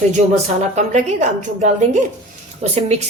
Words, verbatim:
तो जो मसाला कम लगेगा हम जो डाल देंगे, उसे मिक्स